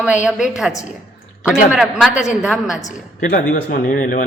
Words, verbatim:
અમે અહીંયા બેઠા છીએ, અમે અમારા માતાજીના ધામમાં છીએ. કેટલા દિવસમાં નિર્ણય લેવાનો?